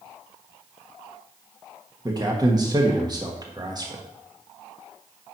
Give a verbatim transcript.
The captain steadied himself to grasp it.